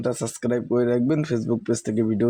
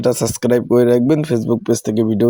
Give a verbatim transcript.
এটা সাবস্ক্রাইব করে রাখবেন। ফেসবুক পেজ থেকে ভিডিও